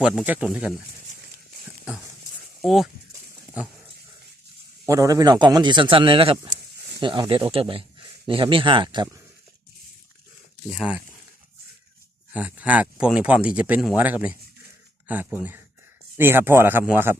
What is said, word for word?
ปวดมึงแก๊กตุ่นที่กันเอาโอ้เอาอดเอาได้พี่น้องกล่องมันสีสั้นๆเลยนะครับเอาเด็ดออกจากใบนี่ครับมีหากครับนี่หากหากหากพวกนี้พร้อมที่จะเป็นหัวนะครับนี่หากพวกนี้นี่ครับพ่อละครับหัวครับ